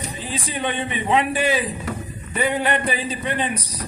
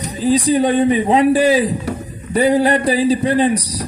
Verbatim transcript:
Easy Yumi, one day they will have the independence.